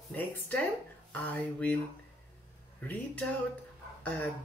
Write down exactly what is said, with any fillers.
Next time I will read out a